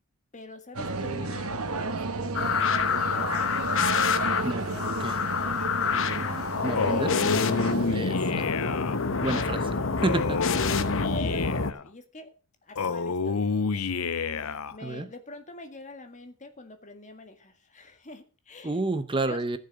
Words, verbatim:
Pero, ¿sabes qué? Al final las películas No, ¿por qué? ¿Me rindes? Eh, Yeah. buena frase. Yeah. Y es que ahí te va la historia. Oh, yeah. A Me ver. de pronto me llega a la mente cuando aprendí a manejar. Uh, claro, Yo ahí